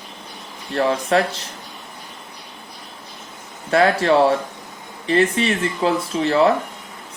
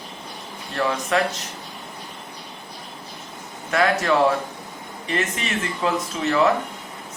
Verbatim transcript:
your such that your A C is equals to your